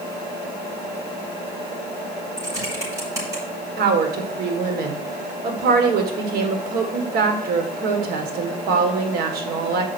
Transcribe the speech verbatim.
Power to free women, a party which became a potent factor of protest in the following national election.